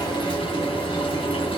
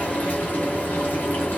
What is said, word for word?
(no speech)